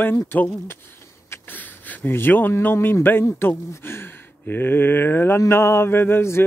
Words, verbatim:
Io non mi invento, e la nave del